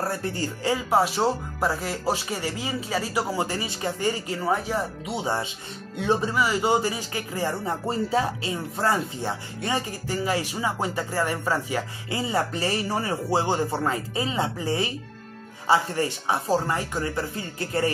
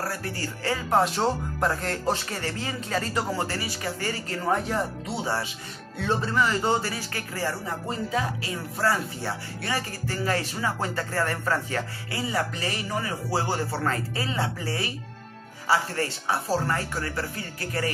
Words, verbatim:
repetir el paso para que os quede bien clarito cómo tenéis que hacer y que no haya dudas. Lo primero de todo, tenéis que crear una cuenta en Francia, y una vez que tengáis una cuenta creada en Francia en la Play, no en el juego de Fortnite, en la Play, accedéis a Fortnite con el perfil que queréis